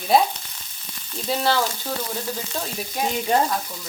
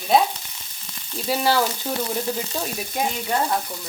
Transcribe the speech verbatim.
ಇದನ್ನ ಒಂಚೂರು ಹುರಿದು ಬಿಟ್ಟು ಇದಕ್ಕೆ ಈಗ ಹಾಕೊಂಡ್ಬಿಟ್ಟು